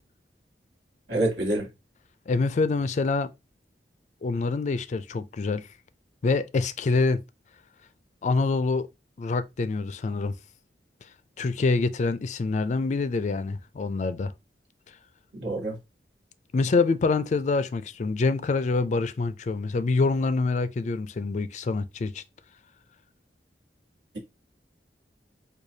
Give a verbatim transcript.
Evet, bilirim. M F Ö'de mesela onların da işleri çok güzel. Ve eskilerin Anadolu rock deniyordu sanırım. Türkiye'ye getiren isimlerden biridir yani onlar da. Doğru. Mesela bir parantez daha açmak istiyorum. Cem Karaca ve Barış Manço. Mesela bir yorumlarını merak ediyorum senin bu iki sanatçı için.